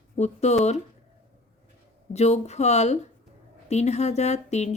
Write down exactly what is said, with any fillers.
उत्तर যোগফল তিন হাজার তিনশো